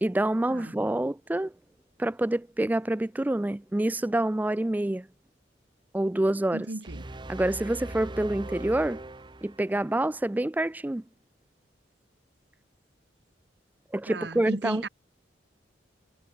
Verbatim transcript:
e dar uma volta para poder pegar para Bituruna. Nisso dá uma hora e meia ou duas horas. Entendi. Agora, se você for pelo interior e pegar a balsa, é bem pertinho. É tipo ah, cortar um